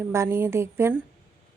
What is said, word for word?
বানিয়ে দেখবেন।